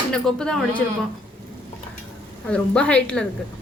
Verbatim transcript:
இந்த கொப்பு தான் உடைச்சிருப்போம். அது ரொம்ப ஹைட்டில் இருக்குது.